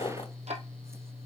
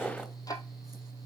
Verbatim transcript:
(no speech)